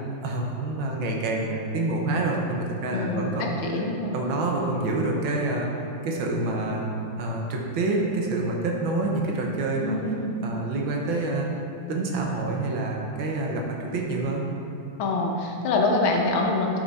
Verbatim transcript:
Ờ, cũng, a, ngày càng tiến bộ hóa rồi, nhưng mà thực ra là vẫn Ừm, phát còn triển, đúng hông? đâu đó vẫn còn giữ được cái, a, cái sự mà, ờ, trực tiếp, cái sự mà kết nối những cái trò chơi mà, Ừm. ờ, liên quan tới, a, tính xã hội hay là cái, a, gặp mặt trực tiếp nhiều hơn. Ồ, tức là đối với bạn thì ở vùng nông th